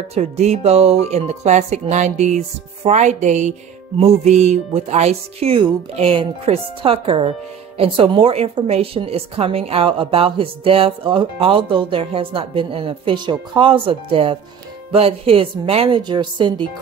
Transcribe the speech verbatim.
to Debo in the classic nineties Friday movie with Ice Cube and Chris Tucker. And so more information is coming out about his death, although there has not been an official cause of death. But his manager, Cindy